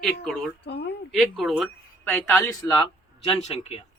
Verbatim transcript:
एक करोड़ एक करोड़ पैंतालीस लाख जनसंख्या।